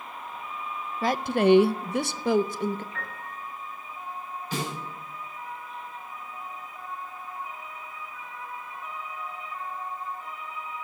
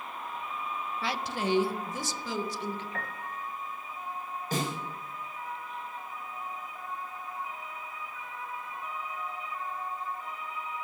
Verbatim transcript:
Right today, this boat's in...